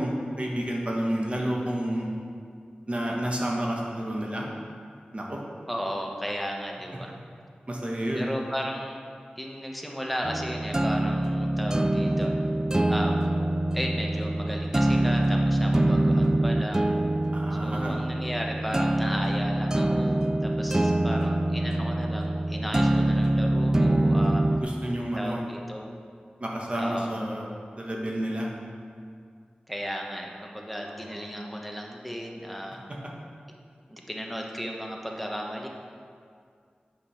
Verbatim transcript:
kaibigan pa nun, lalo kung na nasama ka sa guro nila, naku. Oo, kaya nga 'di ba? Masaya yun. Pero parang yung nagsimula kasi yun, eh, parang tawag dito, um, eh, medyo magaling na sila tapos ako baguhan pa lang. So, ang Ah, nangyari parang naaya lang ako tapos parang inano ko na lang, inayos ko na lang laro ko, ah, gusto niyong ano, tawag dito, makasama sa oo. sa level nila. Kaya nga, eh, kumbaga ginalingan ko na lang din, ah, i di pinanood ko yung mga pagkakamali